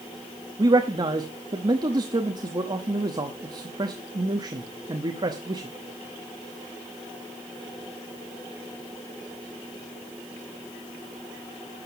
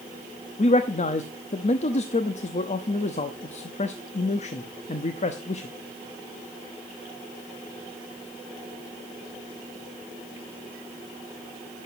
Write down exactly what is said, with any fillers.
We recognize that mental disturbances were often the result of suppressed emotion and repressed wishing.